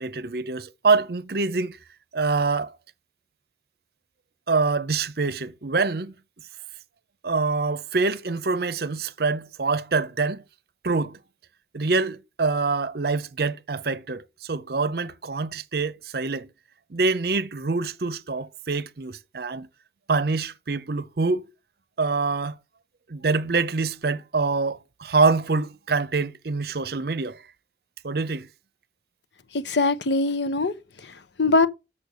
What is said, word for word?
related videos are increasing uh, uh, distribution when uh, false information spread faster than truth. Real uh, lives get affected, so government can't stay silent. They need rules to stop fake news and punish people who uh, deliberately spread uh, harmful content in social media. What do you think? Exactly, you know. But